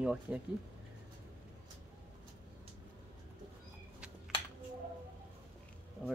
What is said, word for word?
minhoquinha aqui.